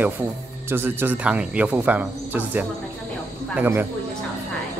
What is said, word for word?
有附，就是就是汤饮有附饭吗？就是这样。我们本身没有附饭，那个没有附一个小菜。